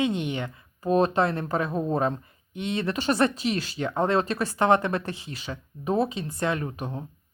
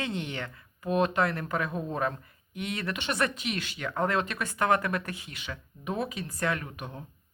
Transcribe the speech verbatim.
по тайним переговорам. І не то, що затиш'я, але от якось ставатиме тихіше до кінця лютого.